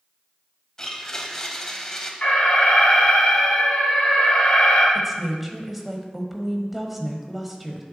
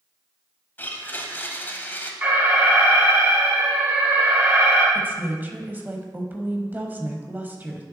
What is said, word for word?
Its nature is like opaline dove's neck luster.